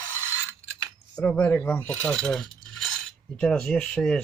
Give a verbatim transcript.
rowerek wam pokażę i teraz jeszcze jest